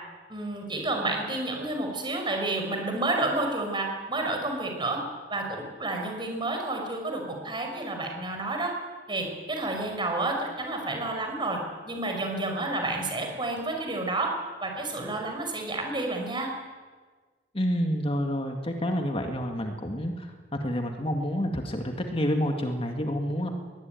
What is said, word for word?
Ừm, chỉ cần bạn kiên nhẫn thêm một xíu, tại vì mình đ mới đổi môi trường mà, mới đổi công việc nữa và cũng là nhân viên mới thôi, chưa có được một tháng như là bạn, à, nói đó. Thì cái thời gian đầu á chắc chắn là phải lo lắng rồi, nhưng mà dần dần á là bạn sẽ quen với cái điều đó và cái sự lo lắng nó sẽ giảm đi bạn nha. Ừm, rồi, rồi, chắc chắn là như vậy rồi. Mình cũng, ờ, thì thì mình cũng mong muốn là thực sự là thích nghi với môi trường này chứ cũng hông muốn là